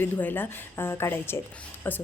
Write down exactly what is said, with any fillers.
धुवायला काढायचे आहेत. असो,